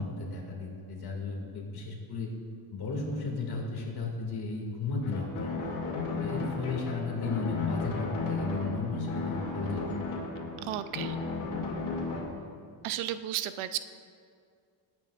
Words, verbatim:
মধ্যে দেখা দিচ্ছে। যার বে বিশেষ করে বড় সমস্যা যেটা হচ্ছে সেটা হচ্ছে যে এই ঘুমাতে রাত হয় না। এর ফলে সারাটা দিন অনেক বাজে প্রভাব থাকে এবং মন মানসিকতা অনেক পড়ে যায় কিন্তু। ওকে। আসলে বুঝতে পারছি।